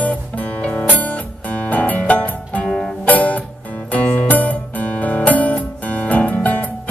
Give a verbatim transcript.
(no speech)